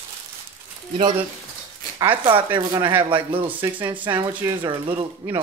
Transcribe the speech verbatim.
You know, the I thought they were gonna have like little six inch sandwiches or little, you know,